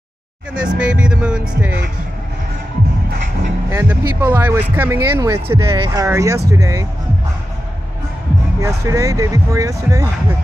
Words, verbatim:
And this may be the moon stage. And the people I was coming in with today, or yesterday, yesterday, day before yesterday?